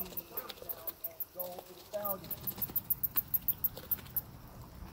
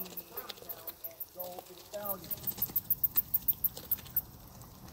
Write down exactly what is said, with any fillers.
Go over the value.